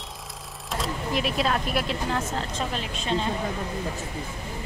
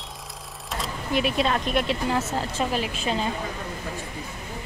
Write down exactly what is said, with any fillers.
ये देखिए राखी का कितना अच्छा कलेक्शन है।